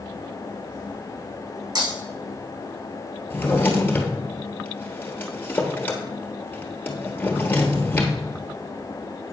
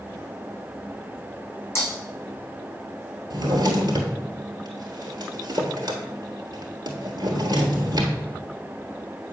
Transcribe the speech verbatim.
(no speech)